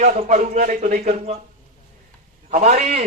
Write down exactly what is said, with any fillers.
तो पढ़ूंगा नहीं तो नहीं करूंगा। हमारी